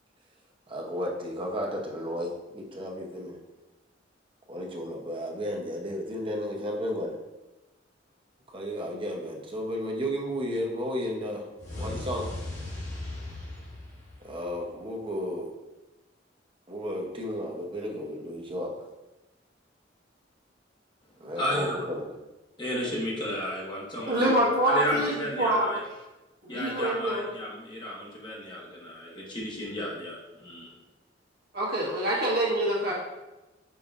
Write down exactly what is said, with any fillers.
Akuat ti kakata ta loy bit ta bi ken ko ni chulo ba ben ja de tin den ga chan ben gol ko yi ga ja ben so ben ma jogi bu yen bo yen da one song uh bu bu bu tin ma ba bele ko do show eh ne shi mi kala one song le ma ko ya ya ja ma ya ni ra mun ben ya ga na ga chi chi ya ya okay, I can let you look up.